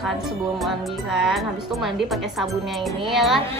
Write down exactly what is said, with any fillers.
kan sebelum mandi kan, habis itu mandi pakai sabunnya ini ya kan.